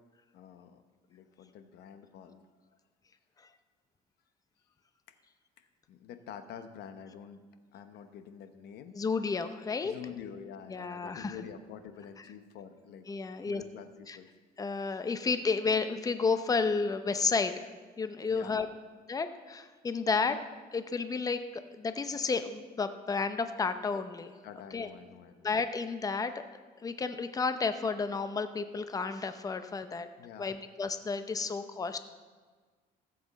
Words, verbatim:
uh, like for the brand called the Tata's brand. I don't. I'm not getting that name. Zodiac, right? Zudio. Yeah, yeah. That is Yeah. very affordable and cheap for like Yeah, yes. middle class people. Uh, if we ta- where if we go for l- west side, you you Yeah. heard that in that it will be like that is the same b- brand of Tata only. Tata. I Okay, know. I know. I know. but in that we can we can't afford, the normal people can't afford for that. Why? Yeah. Because the, it is so cost.